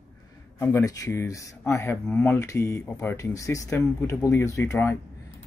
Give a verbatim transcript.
I'm going to choose I have multi operating system bootable U S B drive.